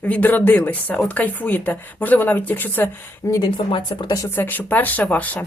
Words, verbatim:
відродилися, от кайфуєте. Можливо, навіть якщо це, мені йде інформація про те, що це якщо перше ваше